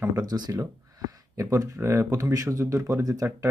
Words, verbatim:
সাম্রাজ্য ছিল। এরপর প্রথম বিশ্বযুদ্ধের পরে যে চারটা